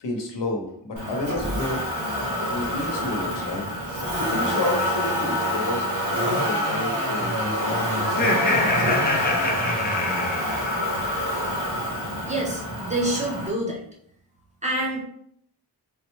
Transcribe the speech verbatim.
feel slow, but awareness grows in each moment, right? So instead of shrinking, I was able to encourage to notice what feels right without Yes, they should do that. And